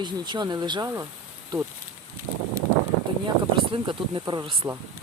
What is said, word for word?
Нічого не лежало тут, то ніяка рослинка тут не проросла.